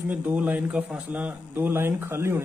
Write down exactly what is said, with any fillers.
इसमें दो लाइन का फासला, दो लाइन खाली होनी